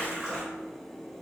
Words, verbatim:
(no speech)